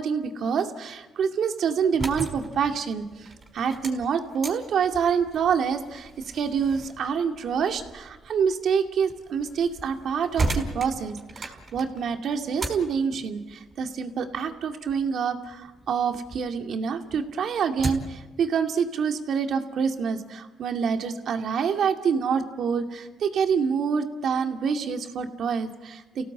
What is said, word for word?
think because Christmas doesn't demand perfection. At the North Pole, toys aren't flawless, schedules aren't rushed, and mistake is, mistakes are part of the process. What matters is intention. The simple act of showing up, of caring enough to try again, becomes the true spirit of Christmas. When letters arrive at the North Pole, they carry more than wishes for toys. They